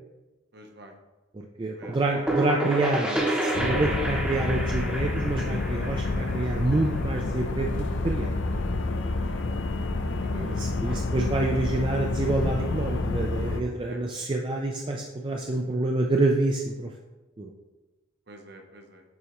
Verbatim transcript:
Pois vai. Porque poderá, poderá criar, seguramente vai criar outros empregos, mas vai criar, eu acho que vai criar muito mais desemprego do que criar. Isso, isso depois vai originar a desigualdade económica, né, entre, na sociedade, e isso vai, poderá ser um problema gravíssimo para o futuro. Pois é, pois é.